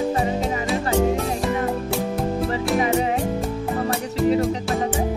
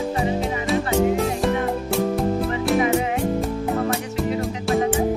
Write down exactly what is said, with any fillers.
कारण ते नारळ काढलेले नाही ना, वरती नारळ आहे. मग माझ्या चिडके डोक्यात मला तर